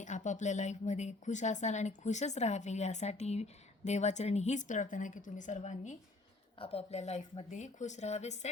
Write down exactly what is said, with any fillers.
आपापल्या लाईफमध्ये खुश असाल आणि खुशच राहावे यासाठी देवाचरणी हीच प्रार्थना की तुम्ही सर्वांनी आपापल्या लाईफमध्ये खुश राहावे.